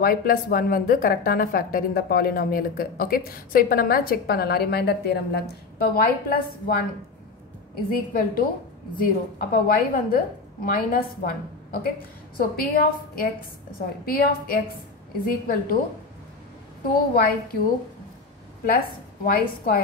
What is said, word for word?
y plus one வந்து கரெக்டான factor இந்த பாலினாமியலுக்கு. ஓகே, ஸோ இப்போ நம்ம செக் பண்ணலாம் ரிமைண்டர் தியரமில். இப்போ y plus one is equal to zero. அப்போ y வந்து minus one. Okay, so p of x sorry p of x is equal to two y cube plus y square